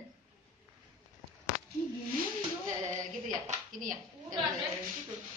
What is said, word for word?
Gitu ya, gini ya. Udah, gitu.